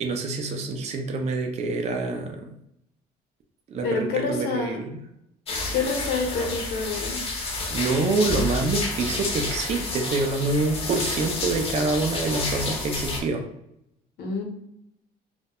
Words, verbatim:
Y no sé si eso es el síndrome de que era la Pero qué perrita con la que raza, viví. qué raza de perrito era. No, lo más mestizo que existe, estoy hablando de un por ciento de cada una de las razas que existió. Mm.